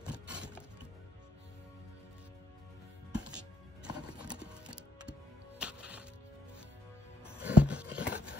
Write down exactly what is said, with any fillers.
(no speech)